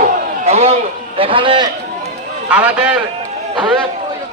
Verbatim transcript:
এবং এখানে আমাদের খুব